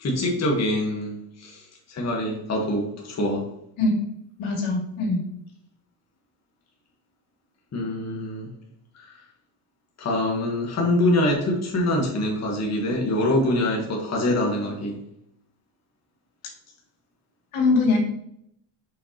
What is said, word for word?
규칙적인 생활이 나도 더 좋아. 응, 맞아. 응. 음, 다음은 한 분야에 특출난 재능 가지기 대 여러 분야에서 다재다능하기. 한 분야.